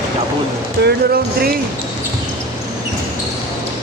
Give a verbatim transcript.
Jabul. Turnaround three.